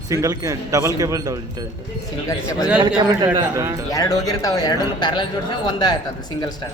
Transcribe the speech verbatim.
single K double cable double single cable ಎರಡು ಹೋಗಿರ್ತಾವೆ ಎರಡು parallel ಜೋಡಿಸಿ ಒಂದೇ ಆಯ್ತದ ಸಿಂಗಲ್ ಸ್ಟಾರ್